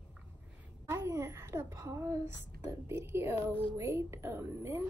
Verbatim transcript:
I had to pause the video. Wait a minute.